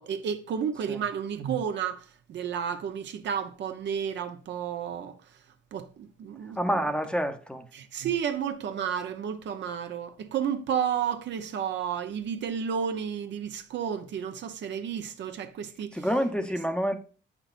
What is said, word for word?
e, e comunque certo. rimane un'icona della comicità un po' nera, un po', un po'... Amara, certo. Sì, è molto amaro, è molto amaro. È come un po', che ne so, i vitelloni di Visconti, non so se l'hai visto, cioè questi... Sicuramente sì, ma al momento...